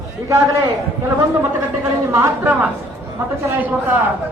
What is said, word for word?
ಈಗಾಗಲೇ ಕೆಲವೊಂದು ಮತಗಟ್ಟೆಗಳಲ್ಲಿ ಮಾತ್ರ ಮತ ಚಲಾಯಿಸುವಂತಹ